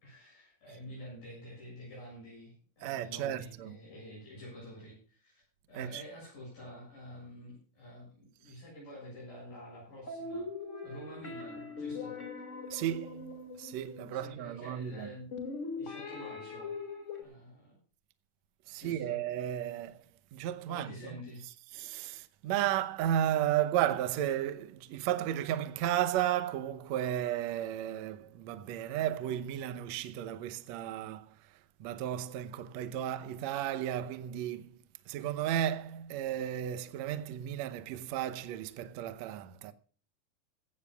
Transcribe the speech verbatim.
eh, Milan dei de- de- dei grandi eh, Eh, nomi certo, e, e giocatori. eh, Eh, c- e ascolta, ehm, ehm, mi sa che voi avete la, la- la prossima Roma-Milan, giusto? sì, sì, la Sì, prossima è Roma perché Milan. eh, diciotto maggio, eh, Sì, giusto? è diciotto Come ti maggio. senti? Ma eh, guarda, se il fatto che giochiamo in casa comunque va bene, poi il Milan è uscito da questa batosta in Coppa Ita- Italia, quindi secondo me eh, sicuramente il Milan è più facile rispetto all'Atalanta.